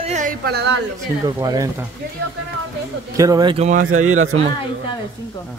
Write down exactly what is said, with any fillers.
Ahí para darlo. cinco cuarenta. Quiero ver cómo hace ahí la suma. Ahí sabe, cinco.